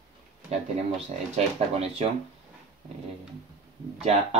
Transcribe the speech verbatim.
Ya tenemos hecha esta conexión. Eh, ya